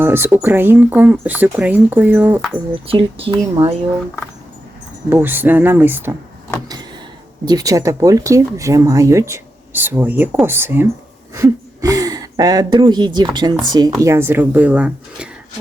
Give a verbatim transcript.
З українком, з українкою тільки маю бус, намисто. Дівчата польки вже мають свої коси. Другій дівчинці я зробила